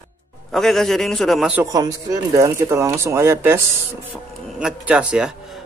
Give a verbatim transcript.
Oke guys, jadi ini sudah masuk home screen dan kita langsung aja tes ngecas ya.